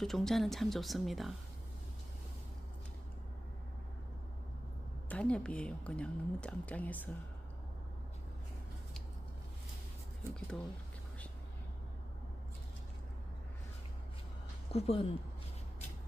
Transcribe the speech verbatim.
종자는 참 좋습니다. 단엽이에요. 그냥 너무 짱짱해서. 여기도 이렇게 보시면 구 번